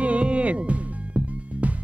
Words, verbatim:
นี่